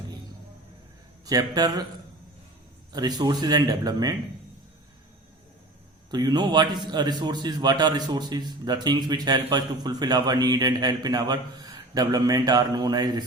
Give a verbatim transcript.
chapter resources and development. So you know what is uh, resources, what are resources? The things which help us to fulfill our need and help in our development are known as resources.